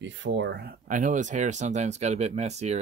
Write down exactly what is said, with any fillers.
before. I know his hair sometimes got a bit messier